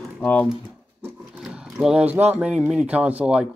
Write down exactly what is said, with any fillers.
Um, well, there's not many mini consoles like